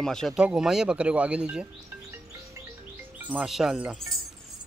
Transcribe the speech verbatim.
माशाल्लाह। तो घुमाइए बकरे को, आगे लीजिए। माशाल्लाह